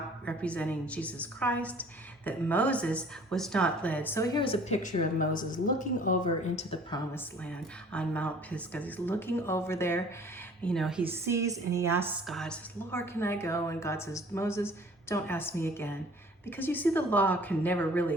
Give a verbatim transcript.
representing Jesus Christ, that Moses was not led. So here's a picture of Moses looking over into the promised land on Mount Pisgah. He's looking over there, you know, he sees and he asks God, says, Lord, can I go? And God says, Moses, don't ask me again. Because you see, the law can never really